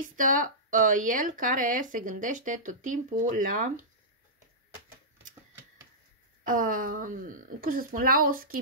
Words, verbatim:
Există uh, el care se gândește tot timpul la, uh, cum să spun, la o schimbare.